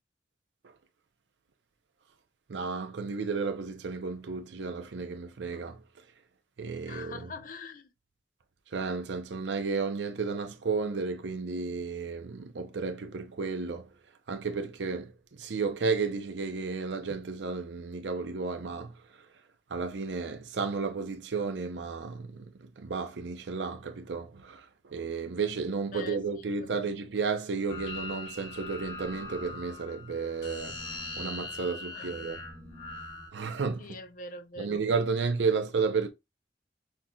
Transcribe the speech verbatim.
No, condividere la posizione con tutti, cioè alla fine che mi frega. E... Cioè, nel senso, non è che ho niente da nascondere, quindi mm, opterei più per quello. Anche perché, sì, ok che dici che, che la gente sa i cavoli tuoi, ma alla fine sanno la posizione, ma mm, bah, finisce là, capito? E invece non Eh poter sì, utilizzare il G P S, io che non ho un senso di orientamento, per me sarebbe una mazzata sul piede. sì, è vero, è Non mi vero. ricordo neanche la strada per